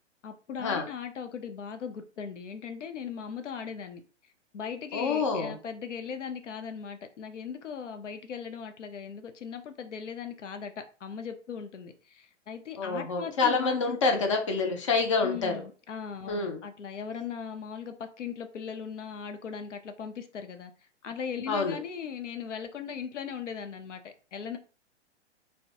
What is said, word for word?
అప్పుడు ఆడిన ఆ! ఆట ఒకటి బాగా గుర్తండి. ఏంటంటే నేను మా అమ్మతో ఆడేదాన్ని. బయటికి ఓహ్! ఆహ్, పెద్దగా ఎళ్ళేదాన్ని కాదనమాట. నాకెందుకో బయటికెళ్ళడం అట్లాగా ఎందుకో చిన్నప్పుడు పెద్ద ఎళ్ళేదాన్ని కాదట. అమ్మ జెప్తూ ఉంటుంది. అయితే ఆట ఓహో! మాత్రం చాలా బాగా మందుంటారు గుర్తు. కదా! పిల్లలు షైగా హ్మ్. ఉంటారు. ఆ! అవును. హ్మ్. అట్లా ఎవరన్నా మామూలుగా పక్కింట్లో పిల్లలున్నా ఆడుకోవడానికి అట్లా పంపిస్తారు గదా! అట్లా ఎళ్ళినా అవును. గానీ నేను వెళ్ళకుండా ఇంట్లోనే ఉండేదాన్ననమాట. ఎళ్ళను